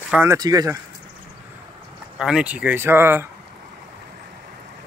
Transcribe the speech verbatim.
खाना ठिकै छ, पानी ठिकै छ।